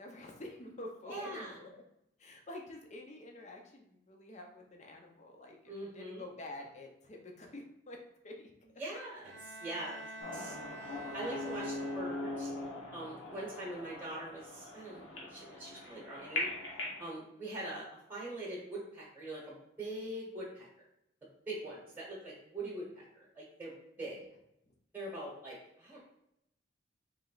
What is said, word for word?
Never seen before. Yeah. Like, just any interaction you really have with an animal, like, if it didn't go Mhm. bad, it typically went pretty good. Yes, yes. I like to watch the birds. Um, one time when my daughter was, I don't know how old she was, she was probably around eight, um, we had a a phylated woodpecker, you know, like a big woodpecker, the big ones that look like Woody Woodpecker, like, they're big. They're about, like, I don't